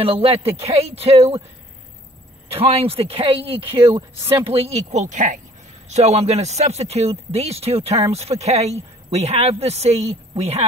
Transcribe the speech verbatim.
I'm going to let the K two times the K E Q simply equal K. So I'm going to substitute these two terms for K. We have the C, we have